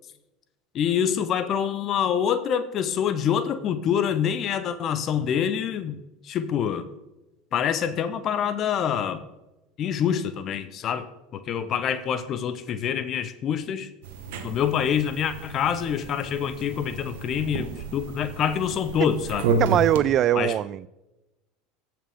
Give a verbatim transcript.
E isso vai para uma outra pessoa de outra cultura, nem é da nação dele, tipo, parece até uma parada injusta também, sabe? Porque eu pagar imposto para os outros viverem às minhas custas, no meu país, na minha casa, e os caras chegam aqui cometendo crime, estupro, né? Claro que não são todos, sabe? Por que a maioria é Mas... homem?